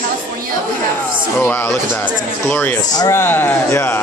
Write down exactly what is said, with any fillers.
California, we have. Oh wow! Look at that. Glorious. All right. Yeah.